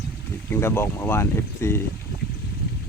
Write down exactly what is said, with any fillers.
จึงได้บอกเมื่อวาน เอฟ ซี